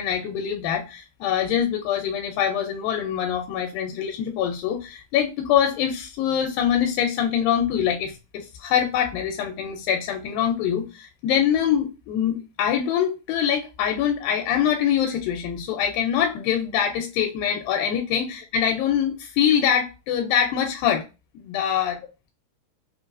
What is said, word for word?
and I do believe that uh, just because even if I was involved in one of my friends' relationship also, like because if uh, someone has said something wrong to you, like if if her partner is something said something wrong to you, then um, mm, I don't uh, like I don't I I'm not in your situation, so I cannot give that statement or anything, and I don't feel that uh, that much hurt. The